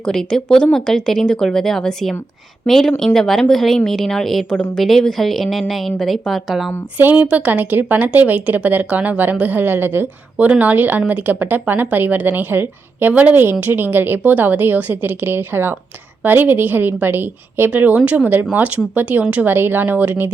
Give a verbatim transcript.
குறித்து பொதுமக்கள் தெரிந்து கொள்வது அவசியம். மேலும் இந்த வரம்புகளை மீறினால் ஏற்படும் விளைவுகள் என்னென்ன என்பதை பார்க்கலாம். சேமிப்பு கணக்கில் பணத்தை வைத்திருப்பதற்கான வரம்புகள் அல்லது ஒரு நாளில் அனுமதிக்கப்பட்ட பண பரிவர்த்தனைகள் எவ்வளவு என்று நீங்கள் எப்போதாவது யோசித்திருக்கிறீர்களா? வரி விதிகளின்படி ஏப்ரல் ஒன்று முதல் மார்ச் முப்பத்தி ஒன்று வரையிலான ஒரு நிதி